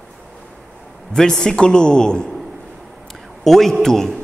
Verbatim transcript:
versículo oito.